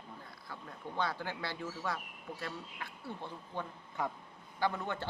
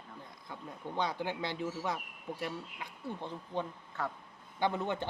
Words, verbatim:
นะครับเนี่ยผมว่าตอนนี้แมนยูถือว่าโปรแกรมหนักอึ้งพอสมควรครับแล้วมาดูว่าจะ